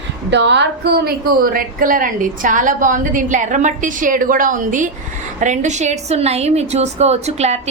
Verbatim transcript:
Dark మీకు red colour అండి, చాలా బాగుంది. దీంట్లో ఎర్రమట్టి షేడ్ కూడా ఉంది, రెండు షేడ్స్ ఉన్నాయి, మీరు చూసుకోవచ్చు. క్లారిటీ